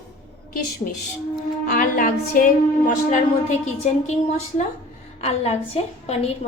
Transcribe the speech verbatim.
কিশমিশ, আর লাগছে মশলার মধ্যে কিচেন কিং মশলা, আর লাগছে পনির